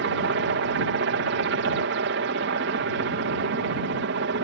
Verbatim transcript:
(no speech)